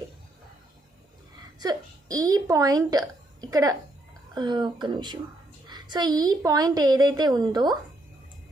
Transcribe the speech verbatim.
So ఈ point ఇక్కడ ఒక్క నిమిషం. సో ఈ పాయింట్ ఏదైతే ఉందో